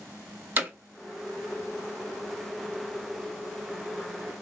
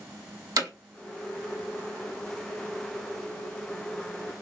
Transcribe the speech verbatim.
(no speech)